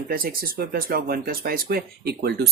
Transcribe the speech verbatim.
plus x square plus log one plus five square equal to